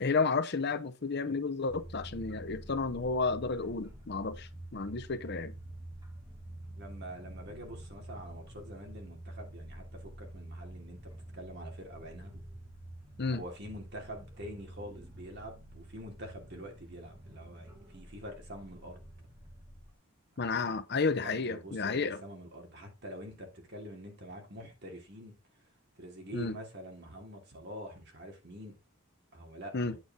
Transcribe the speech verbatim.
هنا ما اعرفش اللاعب المفروض يعمل ايه بالظبط عشان ي- يقتنع ان هو درجه اولى، ما اعرفش، ما عنديش فكره يعني. لما لما باجي ابص مثلا على ماتشات زمان للمنتخب، يعني حتى فكك من محل ان انت بتتكلم على فرقه بعينها، امم. هو في منتخب تاني خالص بيلعب وفي منتخب دلوقتي بيلعب، اللي هو يعني في في فرق سما من الارض. ما انا ايوه دي يعني انت حقيقه، دي بتبص تلاقي حقيقه. سما من الارض، حتى لو انت بتتكلم ان انت معاك محترفين، تريزيجيه امم. مثلا، محمد صلاح، مش عارف مين، هو لا، امم.